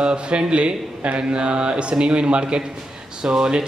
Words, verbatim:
Uh, friendly and uh, it's a new in market, so let's